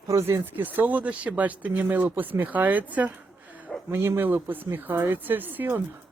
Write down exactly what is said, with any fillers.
Грузинські солодощі, бачите, мені мило посміхаються. Мені мило посміхаються всі. Он.